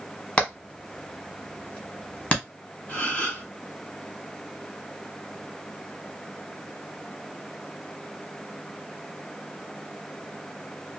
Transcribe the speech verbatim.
(no speech)